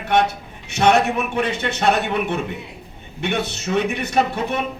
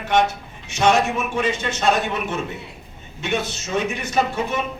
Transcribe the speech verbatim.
কাজ সারা জীবন করে এসছে, সারা জীবন করবে। বিকজ শহীদুল ইসলাম খোকন